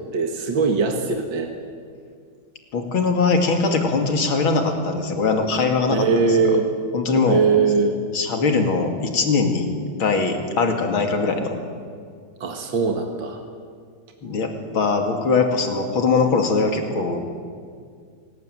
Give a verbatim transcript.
ってすごい嫌っすよね。僕の場合、喧嘩というか本当に喋らなかったんですよ。親の会話がなかったんですよ。へ本当にえ。もう、へえ。喋るのいちねんにいっかいあるかないかぐらいの。あ、そうなんだ。で、やっぱ僕はやっぱその子供の頃それが結構